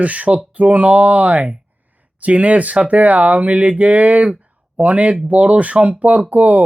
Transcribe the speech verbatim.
শত্রু নয়। চীনের সাথে আওয়ামী লীগের অনেক বড় সম্পর্ক।